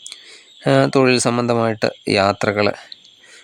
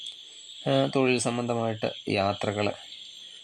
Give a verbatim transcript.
തൊഴിൽ സംബന്ധമായിട്ട് യാത്രകൾ